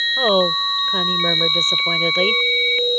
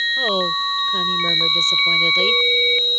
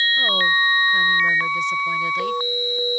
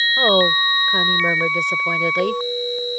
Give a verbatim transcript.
Oh, Connie murmured disappointedly.